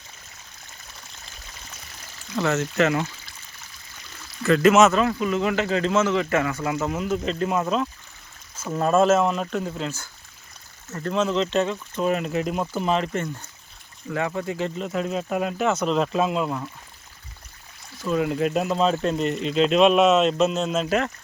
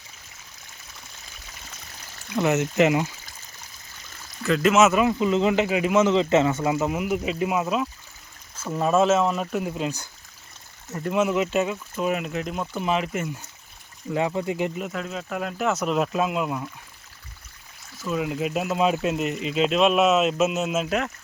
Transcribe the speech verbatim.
అలా తిప్పాను. గడ్డి మాత్రం ఫుల్గా ఉంటే గడ్డి మందు కొట్టాను. అసలు అంతకుముందు గడ్డి మాత్రం అసలు నడవలేమన్నట్టుంది ఫ్రెండ్స్. గడ్డి మందు కొట్టాక చూడండి గడ్డి మొత్తం మాడిపోయింది. లేకపోతే గడ్డిలో తడి పెట్టాలంటే అసలు పెట్టలేం కూడా మనం. చూడండి గడ్డి అంతా మాడిపోయింది. ఈ గడ్డి వల్ల ఇబ్బంది ఏంటంటే